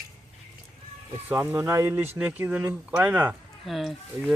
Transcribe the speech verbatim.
চন্দনা ইলিশ নে কি জানি কয় না